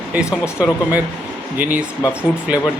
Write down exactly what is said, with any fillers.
এই সমস্ত রকমের জিনিস বা ফুড ফ্লেভার